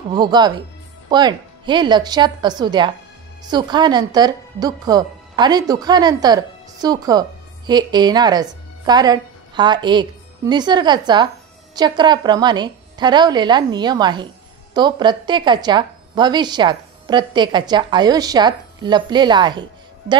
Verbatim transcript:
भोगावे. पण हे लक्षात असू द्या, सुखानंतर दुःख आणि दुःखानंतर सुख हे येणारच. कारण हा एक निसर्गाचा चक्राप्रमाणे ठरवलेला नियम आहे. तो प्रत्येकाच्या भविष्यात, प्रत्येकाच्या आयुष्यात लपलेला आहे.